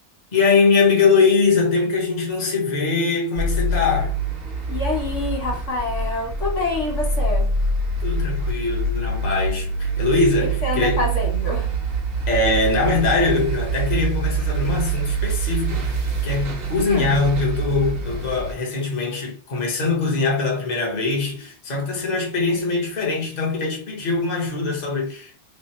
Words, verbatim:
E aí, minha amiga Heloísa, tempo que a gente não se vê, como é que você tá? E aí, Rafael? Tô bem, e você? Tudo tranquilo, tudo na paz. O que Heloísa, que você anda queria, fazendo? é, na verdade, eu até queria conversar sobre um assunto específico, que é Hum, cozinhar. Eu tô, eu tô recentemente começando a cozinhar pela primeira vez, só que tá sendo uma experiência meio diferente, então eu queria te pedir alguma ajuda sobre